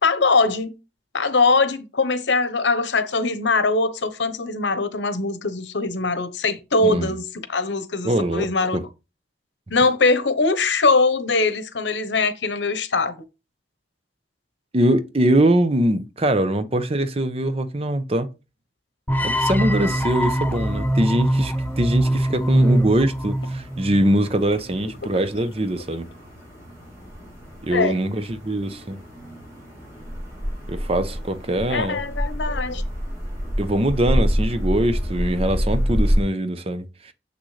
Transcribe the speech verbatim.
Pagode. Pagode, comecei a a gostar de Sorriso Maroto, sou fã de Sorriso Maroto, umas músicas do Sorriso Maroto, sei Hum. todas as músicas do Ô Sorriso Maroto. louco. Não perco um show deles quando eles vêm aqui no meu estado. Eu, eu, cara, eu não apostaria se eu ouvir o rock não, tá? É porque você amadureceu, isso é bom, né? Tem gente que, tem gente que fica com o gosto de música adolescente pro resto da vida, sabe? Eu É, nunca tive isso. Eu faço qualquer. é verdade. Eu vou mudando, assim, de gosto em relação a tudo, assim, na vida, sabe?